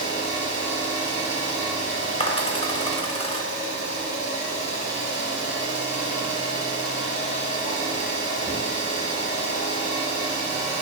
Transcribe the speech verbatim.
(no speech)